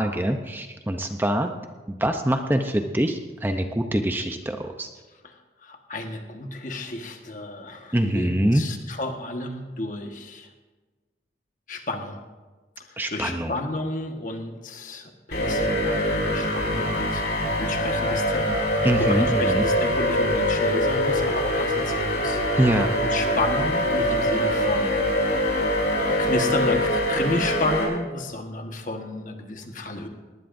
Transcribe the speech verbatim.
Frage, und zwar, was macht denn für dich eine gute Geschichte aus? Eine gute Geschichte Mhm. lebt vor allem durch Spannung. Durch Spannung. Spannung und personelle Spannung und entsprechendes Tempo. Wobei Mhm. entsprechendes Tempo nicht unbedingt schnell sein muss, aber auch nicht sein muss. Ja. Und Spannung nicht im Sinne von knisternder K Krimispannung, sondern von 'ner gewissen Fallhöhe.